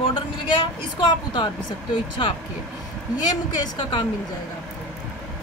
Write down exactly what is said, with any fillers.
Border मिल गया, इसको आप उतार भी सकते हो, इच्छा आपकी है। ये मुकेश का काम मिल जाएगा आपको।